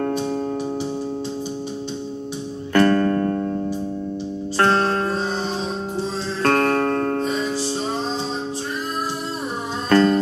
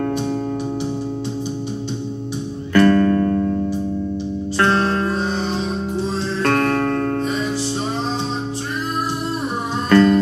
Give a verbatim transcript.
(no speech)